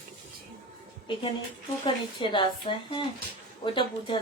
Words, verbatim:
এখানে একটুখানি ছেঁড়া আছে, হ্যাঁ, ওটা বুঝা